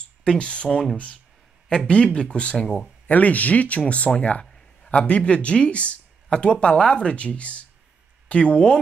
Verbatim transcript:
têm sonhos. É bíblico, Senhor. É legítimo sonhar. A Bíblia diz, a tua palavra diz, que o homem